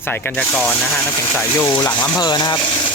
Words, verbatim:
สายกัญญากรนะฮะน้ำแข็งสายอยู่หลังอำเภอนะครับ